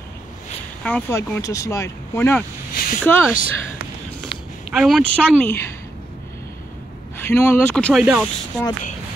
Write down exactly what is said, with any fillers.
I don't feel like going to the slide. Why not? Because I don't want to shock me. You know what? Let's go try it out. Stop.